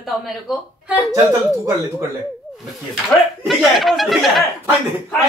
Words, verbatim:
बताओ मेरे को। चल चल तू कर ले तू कर ले।